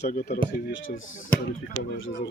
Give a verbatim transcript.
Czego teraz jest jeszcze zweryfikować, że